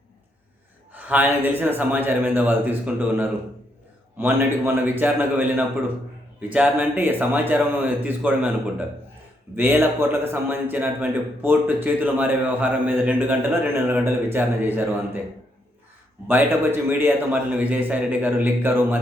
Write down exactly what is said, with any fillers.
ఆయనకు తెలిసిన సమాచారం ఏందో వాళ్ళు తీసుకుంటూ ఉన్నారు. మొన్నటికి మొన్న విచారణకు వెళ్ళినప్పుడు, విచారణ అంటే సమాచారం తీసుకోవడమే అనుకుంటారు, వేల కోట్లకు సంబంధించినటువంటి పోర్టు చేతులు మారే వ్యవహారం మీద రెండు గంటలు రెండున్నర గంటలు విచారణ చేశారు అంతే. బయటకు వచ్చి మీడియాతో మాట్లాడిన విజయసాయిరెడ్డి గారు లిక్కరు